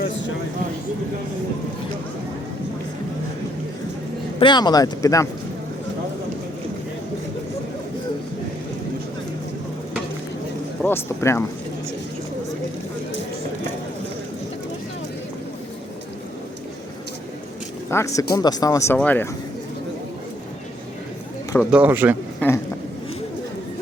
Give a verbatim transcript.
Прямо дайте, підемо. Просто прямо. Так, секунда, сталася аварія. Продовжуємо.